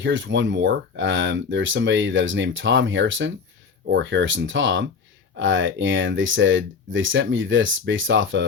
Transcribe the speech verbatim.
here's one more. Um, there's somebody that is named Tom Harrison, or Harrison Tom, uh, and they said they sent me this based off of